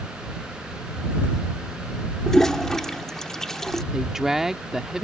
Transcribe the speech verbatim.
They dragged the heavy